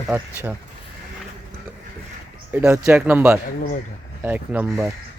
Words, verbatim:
আচ্ছা, এটা হচ্ছে এক নাম্বার এক নাম্বার এক নাম্বার